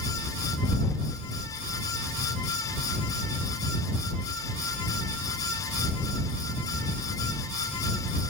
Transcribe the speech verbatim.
(no speech)